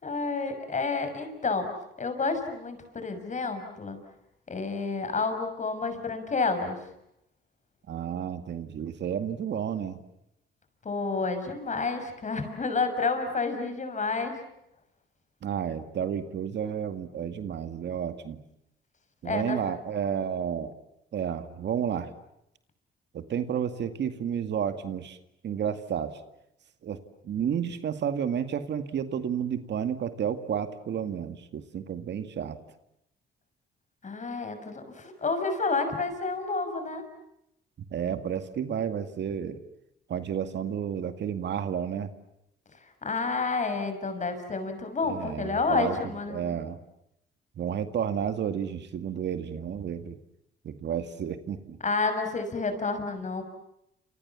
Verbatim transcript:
É, então, eu gosto muito, por exemplo, é, algo como as branquelas. Ah, entendi. Isso aí é muito bom, né? Pô, é demais, cara. Latrell me faz rir demais. Ah, é, Terry Crews é, é demais, ele é ótimo. É, Vem na- lá. É, é, vamos lá. Eu tenho para você aqui filmes ótimos, engraçados. Indispensavelmente a franquia Todo Mundo em Pânico até o quatro pelo menos. O cinco é bem chato. Ah, é tudo. Ouvi falar que vai ser um novo, né? É, parece que vai, vai ser com a direção do, daquele Marlon, né? Ah, é, então deve ser muito bom, porque ele é ótimo, Parece, né? é, vão retornar às origens, segundo eles, né? Vamos ver o que, o que que vai ser. Ah, não sei se retorna, não.